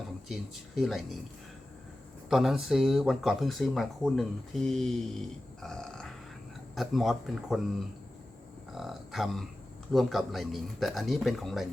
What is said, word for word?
ของจีนชื่อไหลหนิงตอนนั้นซื้อวันก่อนเพิ่งซื้อมาคู่หนึ่งที่แอดมอสเป็นคนทำร่วมกับไหลหนิงแต่อันนี้เป็นของไหลหนิง